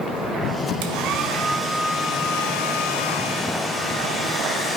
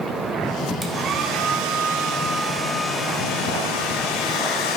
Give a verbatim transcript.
(no speech)